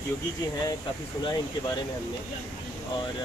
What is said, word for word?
योगी जी हैं, काफ़ी सुना है इनके बारे में हमने, और